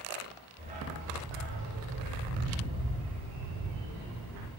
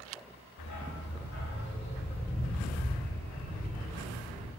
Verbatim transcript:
(no speech)